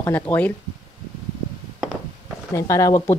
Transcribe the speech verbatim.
coconut oil. Then, para wag po